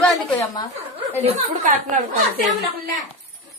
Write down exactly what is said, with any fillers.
అందుకోయమ్మా ఎప్పుడు కాకినాడు